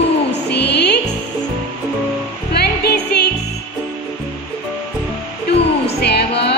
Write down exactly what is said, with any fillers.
six, twenty-six, two seven.